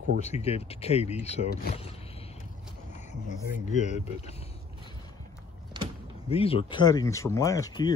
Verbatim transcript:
Of course, he gave it to Katie, so uh, that ain't good, but these are cuttings from last year.